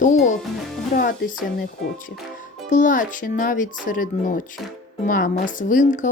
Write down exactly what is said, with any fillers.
стогне, гратися не хоче, плаче навіть серед ночі. Мама свинка